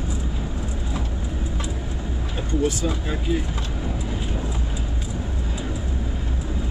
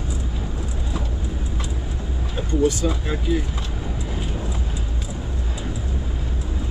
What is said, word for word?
A poça é aqui.